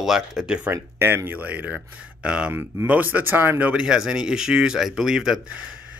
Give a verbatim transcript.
select a different emulator. Um, most of the time, nobody has any issues. I believe that